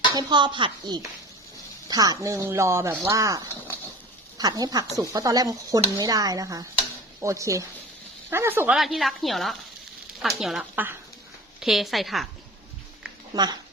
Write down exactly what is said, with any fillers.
ให้พ่อผัดอีกถาดหนึ่งรอแบบว่าผัดให้ผักสุกเพราะตอนแรกมันคนไม่ได้นะคะโอเคน่าจะสุกแล้วล่ะที่รักเหี่ยวแล้วผักเหี่ยวแล้วปะเทใส่ถาดมา